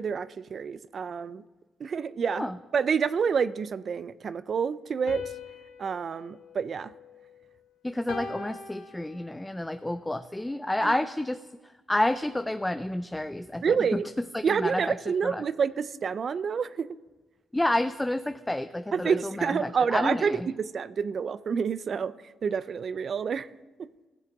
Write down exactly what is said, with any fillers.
They're actually cherries. Um, yeah, huh. But they definitely like do something chemical to it. Um, but yeah. Because they're like almost see-through, you know, and they're like all glossy. I, I actually just, I actually thought they weren't even cherries. I really? Thought they were just like yeah, have you never seen them with like the stem on though? Yeah, I just thought it was like fake. Like I thought it was all manufactured. Oh no, I, I tried to keep the stem. Didn't go well for me, so they're definitely real. They're